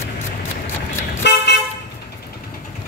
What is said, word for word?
(no speech)